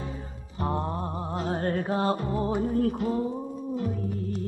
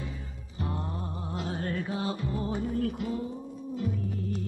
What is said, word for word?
밝아오는 고리